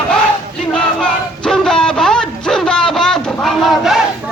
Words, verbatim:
জিন্দাবাদ জিন্দাবাদ জিন্দাবাদ বাংলাদেশ।